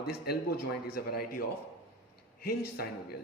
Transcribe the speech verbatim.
This elbow joint is a variety of hinge synovial